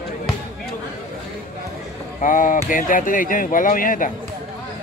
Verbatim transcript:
Ah, kente atu aja, balau ya ta.